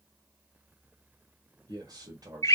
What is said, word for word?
Yes, it does.